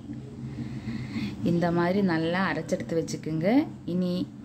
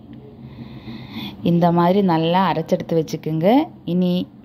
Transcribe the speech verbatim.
இந்த மாதிரி நல்லா அரைச்செடுத்து வச்சுக்கோங்க. இனி